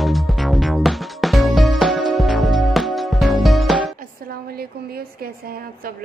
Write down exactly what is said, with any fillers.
अस्सलाम वालेकुम व्यूअर्स, कैसे हैं आप सब लोग।